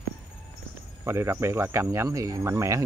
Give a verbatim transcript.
Và điều đặc biệt là cành nhánh thì mạnh mẽ hơn